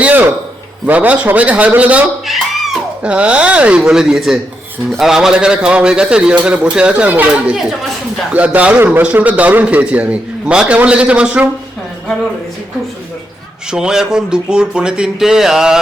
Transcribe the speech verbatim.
বাবা সবাইকে হাই বলে দাও। হ্যাঁ এই বলে দিয়েছে। আর আমার এখানে খাওয়া হয়ে গেছে, রিয়া ওখানে বসে আছে আর মোবাইল দেখছে। দারুণ, মাশরুমটা দারুণ খেয়েছি আমি। মা কেমন লেগেছে মাশরুম? ভালো লেগেছে, খুব সুন্দর। সময় এখন দুপুর পৌনে তিনটে। আর